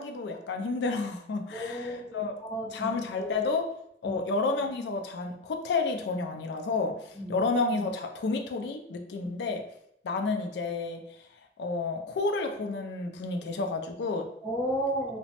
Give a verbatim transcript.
하기도 약간 힘들어. 그래서 아, 잠을 잘 진짜. 때도 어, 여러 명이서 잔 호텔이 전혀 아니라서 음. 여러 명이서 자, 도미토리 느낌인데 나는 이제 어, 코를 고는 분이 계셔가지고 오.